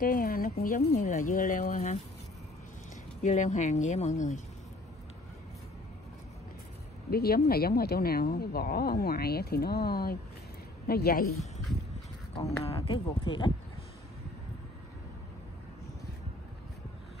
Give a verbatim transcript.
cái nó cũng giống như là dưa leo ha, dưa leo hàng vậy mọi người. Biết giống là giống ở chỗ nào không? Cái vỏ ở ngoài thì nó nó dày, còn cái ruột thì ít.